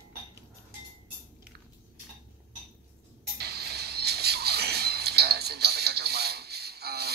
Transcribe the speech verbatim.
Xin chào tất cả các bạn. À,